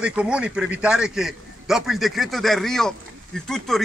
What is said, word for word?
dei comuni per evitare che dopo il decreto del Rio il tutto